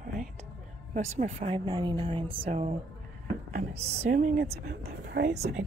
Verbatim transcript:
right? Most of them are five ninety-nine, so I'm assuming it's about that price. I